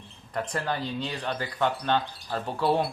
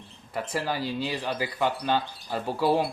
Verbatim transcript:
ta cena nie, nie jest adekwatna, albo gołąb